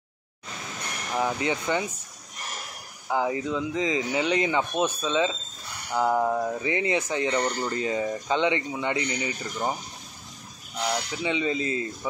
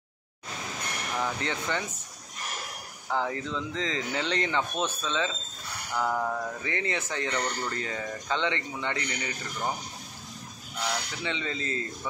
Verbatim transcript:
Dear friends, இது வந்து நெல்லையின் அப்போஸ்தலர் ரேனியஸ் ஐயர் அவர்களுடைய கல்லறைக்கு முன்னாடி நின்றுட்டு இருக்கிறோம். திருநெல்வேலி